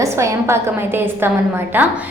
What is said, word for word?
స్వయం పాకం అయితే ఇస్తామన్నమాట.